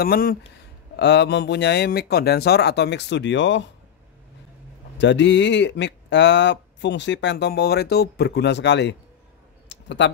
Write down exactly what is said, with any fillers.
teman uh, mempunyai mic kondensor atau mic studio. Jadi mic, uh, fungsi Phantom Power itu berguna sekali. Tetapi